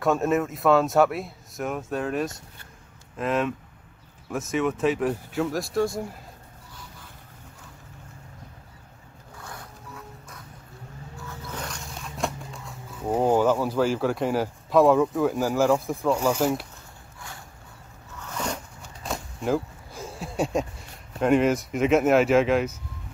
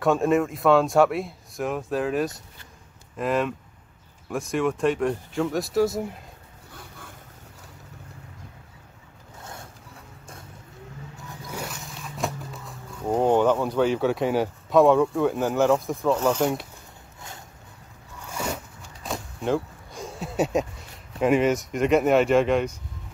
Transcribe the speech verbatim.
Continuity fans happy, so there it is. Um, let's see what type of jump this does in. Oh, that one's where you've got to kind of power up to it and then let off the throttle, I think. Nope. Anyways, you're getting the idea, guys.